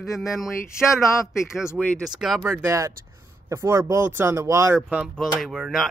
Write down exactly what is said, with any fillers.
and then we shut it off because we discovered that the four bolts on the water pump pulley were not